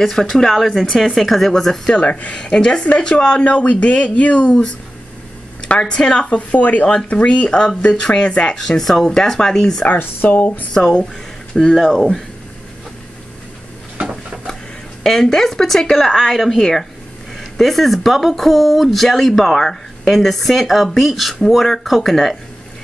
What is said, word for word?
It's for two dollars and ten cents because it was a filler. And just to let you all know, we did use our ten off of forty on three of the transactions. So that's why these are so, so low. And this particular item here, this is Bubble Cool Jelly Bar in the scent of beach water coconut.